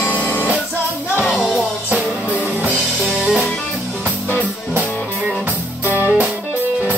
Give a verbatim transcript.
'cause I know I want to be.